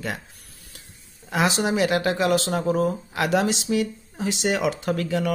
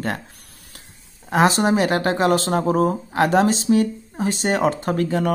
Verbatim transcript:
গা আহাচোন আমি এটা এটাকৈ আলোচনা কৰোঁ আডাম স্মিথ হৈছে অৰ্থবিজ্ঞানৰ